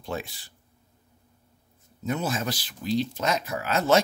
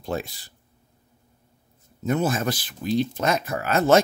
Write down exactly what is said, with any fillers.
place. And then we'll have a sweet flat car. I like